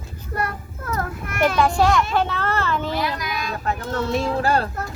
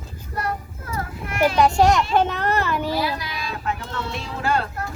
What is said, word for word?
เป็นตาแซ่บแค่น้อนี่ไปกับน้องนิวเด้อ